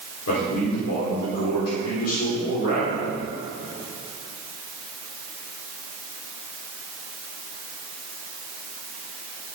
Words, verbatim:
but leave the bottom of the gorge and the slope more rapidly.